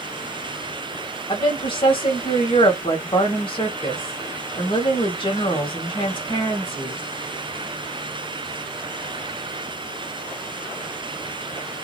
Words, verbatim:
I've been processing through Europe like Barnum Circus, and living with generals and transparencies.